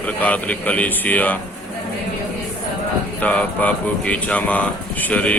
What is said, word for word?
कातलिक कलीसिया ता पापों की क्षमा शरीर